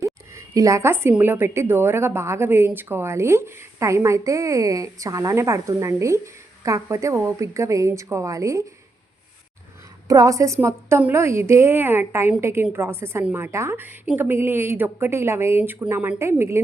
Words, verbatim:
ఇలాగా సిమ్లో పెట్టి దోరగా బాగా వేయించుకోవాలి. టైం అయితే చాలానే పడుతుందండి, కాకపోతే ఓపిక్గా వేయించుకోవాలి. ప్రాసెస్ మొత్తంలో ఇదే టైం టేకింగ్ ప్రాసెస్ అన్నమాట. ఇంకా మిగిలి ఇది ఒక్కటి ఇలా వేయించుకున్నామంటే మిగిలిన